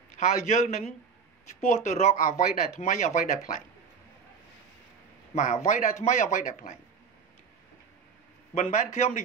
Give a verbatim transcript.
hai dương nứng sport từ rock ở vay đại mấy ở vay đại play mà vay đại mấy ở vay đại play bên bên khi ông đi